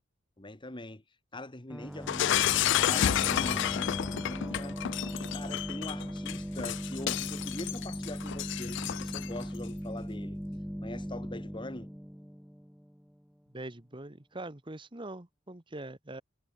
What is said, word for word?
Bem também. Cara, terminei de arrumar. Cara, tem um artista que eu, eu queria compartilhar com vocês, porque eu gosto de ouvir falar dele. Conhece o tal do Bad Bunny? Bad Bunny? Cara, não conheço não. Como que é? É